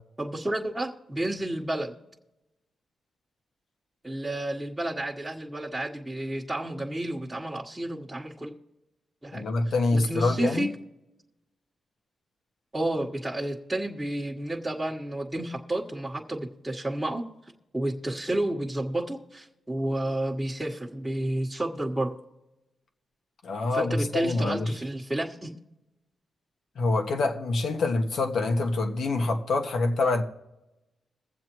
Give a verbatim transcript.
طب بسرعته بقى بينزل البلد، ال- للبلد عادي، لأهل البلد عادي، بيطعمه جميل وبيتعمل عصير وبيتعمل كل حاجة. انما التاني لكن استيراد يعني. الصيفي اه بتاع التاني بي- بنبدأ بقى نوديه محطات، والمحطة بتشمعه وبتغسله وبتظبطه وبيسافر بيتصدر بره. اه فانت بس بالتالي ثانية اشتغلت في معلش، الفلاح. هو كده مش انت اللي بتصدر، يعني انت بتوديه محطات حاجات تبع